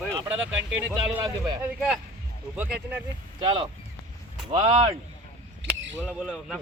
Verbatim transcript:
આપણે તો કન્ટિન્યુ ચાલુ રાખજો ભાઈ. ઉભો ખેંચી નાખજે. ચાલો વન બોલો બોલો.